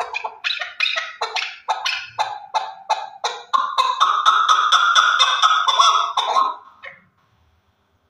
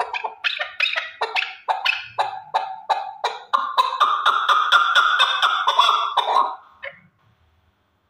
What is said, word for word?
(no speech)